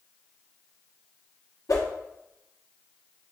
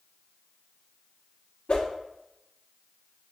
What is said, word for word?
(no speech)